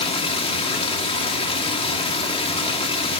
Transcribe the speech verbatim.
(no speech)